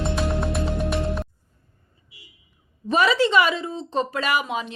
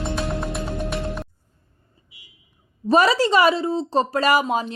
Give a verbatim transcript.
ವರದಿಗಾರರು ಕೊಪ್ಪಳ ಮಾನ್ಯ